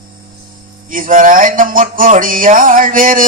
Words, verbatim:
ஈஸ்வராய் நம்மொற்கோடியாள் வேறு